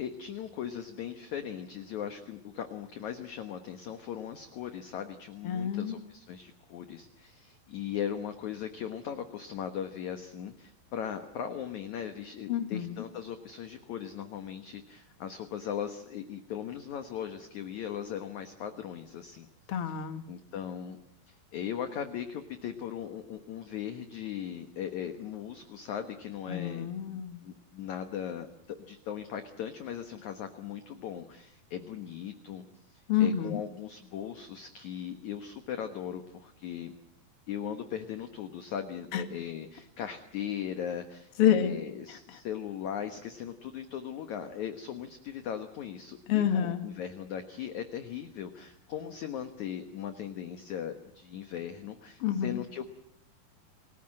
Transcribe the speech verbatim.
E tinham coisas bem diferentes. E eu acho que o, ca- o que mais me chamou a atenção foram as cores, sabe? Tinham muitas Ah, opções de cores. E era uma coisa que eu não estava acostumado a ver assim para para homem, né? Vis- Ter uhum, tantas opções de cores. Normalmente as roupas, elas, e, e pelo menos nas lojas que eu ia, elas eram mais padrões, assim. tá. Então, eh, eu acabei que optei por um, um- um um verde é, é, musgo, sabe? Que não é Ah, nada t- de tão impactante, mas assim, um casaco muito bom. É bonito, é com uhum. alguns bolsos que eu super adoro, porque eu ando perdendo tudo, sabe? É, é, carteira, Sei. é, celular, esquecendo tudo em todo lugar. É, sou muito espiritado com isso. E no Aham. inverno daqui é terrível. Como se manter uma tendência de inverno, sendo Uhum. que eu